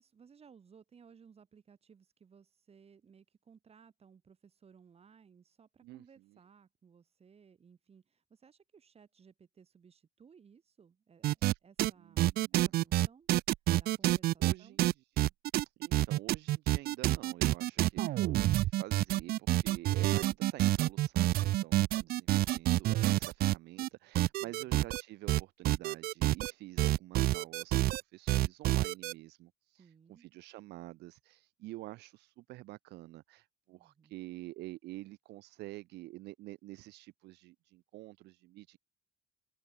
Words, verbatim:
Você já usou tem hoje uns aplicativos que você meio que contrata um professor online só para Uhum. conversar com você, enfim. Você acha que o ChatGPT substitui isso? Eh, essa essa função da Hoje conversação? em dia então, hoje em dia ainda não, eu acho que ele pode fazer, porque, eh, ainda está em evolução, né, então estão desenvolvendo essa ferramenta, mas eu já tive a oportunidade e fiz algumas aulas com professores online mesmo, com Sim. videochamadas, e eu acho super bacana, Uhum. porque e ele consegue ne ne nesses tipos de de encontros, de meeting